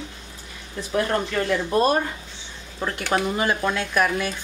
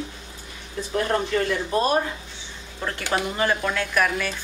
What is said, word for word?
Después rompió el hervor, porque cuando uno le pone carne